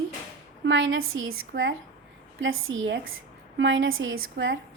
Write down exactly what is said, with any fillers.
minus c square plus cx minus a square